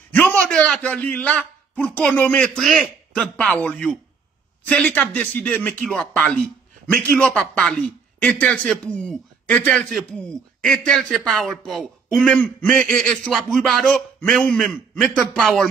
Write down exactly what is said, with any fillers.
Yon modérateur li là pour chronométrer cette parole yo. C'est lui qui a décidé mais qui l'a parlé. Mais qui l'a pas parlé. Et tel c'est pour vous. Et tel c'est pour vous. Et tel c'est parole pour vous. Ou même mais et, et soit pour Ribado, mais ou même mais cette parole